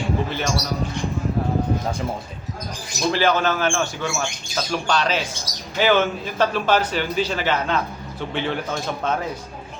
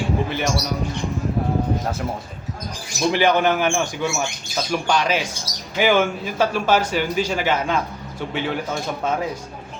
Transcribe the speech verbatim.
Bumili ako ng uh, Bumili ako ng ano, siguro mga tatlong pares. Ngayon, yung tatlong pares yun, hindi siya nag-aanak. So, bili ulit ako isang pares.